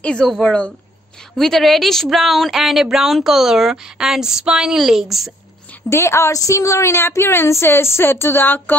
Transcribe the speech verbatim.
is overall, with a reddish brown and a brown color and spiny legs. They are similar in appearances to the